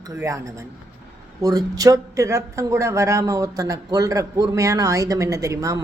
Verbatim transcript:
கீழானவன். ஒரு சொட்டு ரத்தம் கூட வராமல் ஒருத்தனை கொல்ற கூர்மையான ஆயுதம் என்ன தெரியுமா?